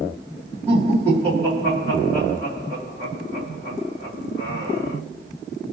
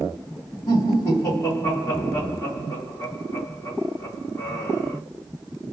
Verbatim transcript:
(no speech)